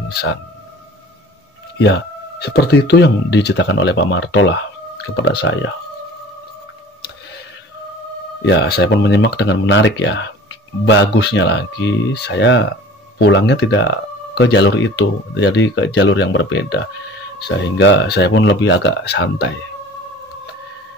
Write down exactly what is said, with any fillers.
pingsan. Ya, seperti itu yang diceritakan oleh Pak Marto lah kepada saya. Ya, saya pun menyimak dengan menarik ya. Bagusnya lagi, saya pulangnya tidak ke jalur itu, jadi ke jalur yang berbeda, sehingga saya pun lebih agak santai.